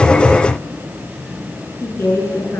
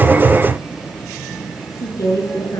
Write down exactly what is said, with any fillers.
Jay